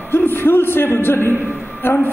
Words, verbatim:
जुन fuel save हुन्छ नि, around